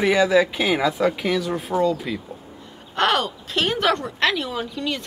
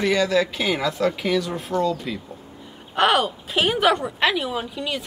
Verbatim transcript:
You have that cane. I thought canes were for old people. Oh, canes are for anyone who needs